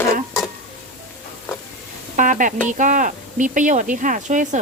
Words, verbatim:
นะคะปลาแบบนี้ก็มีประโยชน์ดีค่ะช่วยเสริม